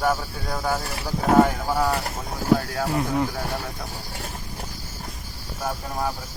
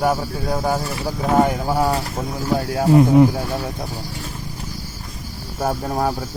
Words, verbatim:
ప్రత్యదేవరాధిగ్రహాయ నమః కొన్ని ఐడియా